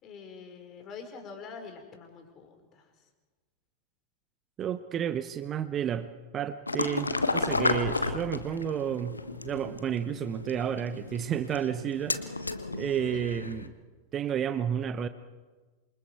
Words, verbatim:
Eh, rodillas dobladas y las piernas muy juntas. Yo creo que soy más de la parte. Pasa que yo me pongo. Ya, bueno, incluso como estoy ahora, que estoy sentado en la silla, Sí. eh, tengo, digamos, una rodilla